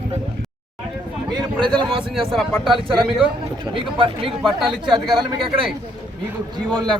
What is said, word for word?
మీరు ప్రజలు మోసం చేస్తారా? పట్టాలు ఇచ్చారా? మీకు మీకు మీకు పట్టాలు ఇచ్చే అధికారాలు మీకు ఎక్కడే? మీకు జీవోలు